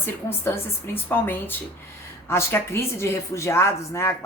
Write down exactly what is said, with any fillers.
circunstâncias principalmente. Acho que a crise de refugiados, né,